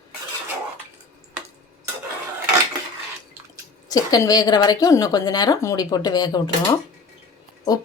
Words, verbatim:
Chicken வேகிற வரைக்கும் இன்னும் கொஞ்சம் நேரம் மூடி போட்டு வேக விட்டுருவோம்.